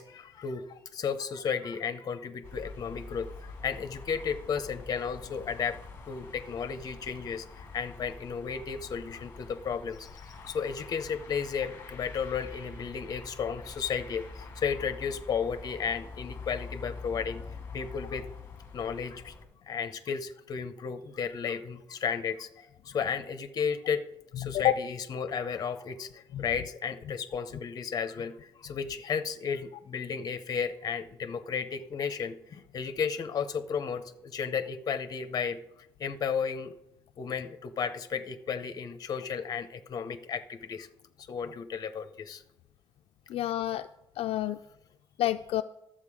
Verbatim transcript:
to serve society and contribute to economic growth. An educated person can also adapt to technology changes and find innovative solutions to the problems. So education plays a vital role in building a strong society. So it reduces poverty and inequality by providing people with knowledge and skills to improve their living standards. So an educated society is more aware of its rights and responsibilities as well, so which helps in building a fair and democratic nation. Education also promotes gender equality by empowering women to participate equally in social and economic activities. So what do you tell about this? Yeah, uh, like uh,